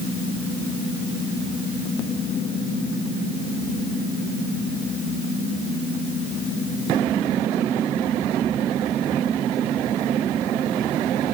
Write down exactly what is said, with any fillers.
(no speech)